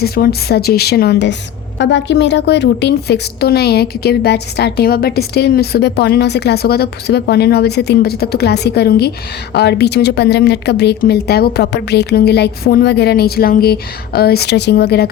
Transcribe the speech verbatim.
Just want suggestion on this. और बाकी मेरा कोई रूटीन फिक्स तो नहीं है क्योंकि अभी बैच स्टार्ट नहीं हुआ, बट स्टिल मैं सुबह पौने नौ से क्लास होगा तो सुबह पौने नौ बजे से तीन बजे तक तो क्लास ही करूँगी। और बीच में जो पंद्रह मिनट का ब्रेक मिलता है वो प्रॉपर ब्रेक लूँगी, लाइक फ़ोन वगैरह नहीं चलाऊँगी, स्ट्रेचिंग वगैरह